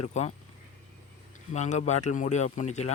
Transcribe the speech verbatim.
இருக்கும். வாங்க பாட்டில் மூடி ஆஃப் பண்ணிக்கலாம்.